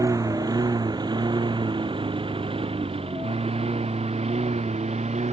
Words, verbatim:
(no speech)